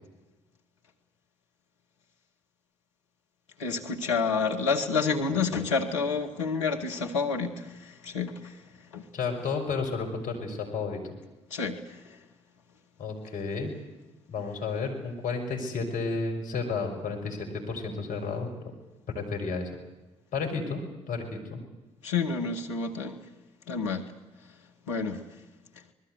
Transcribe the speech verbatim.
Escuchar, las, la segunda, escuchar todo con mi artista favorito. Sí, Escuchar todo, pero solo con tu artista favorito. sí. Ok, vamos a ver, un cuarenta y siete cerrado, cuarenta y siete por ciento cerrado, prefería eso. Parejito, parejito. Sí, no, no estuvo tan, tan mal. Bueno,